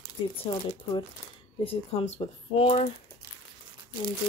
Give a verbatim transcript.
detail they put. This it comes with four, and